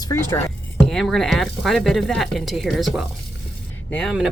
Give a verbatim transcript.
freeze dry. And we're going to add quite a bit of that into here as well. Now I'm going to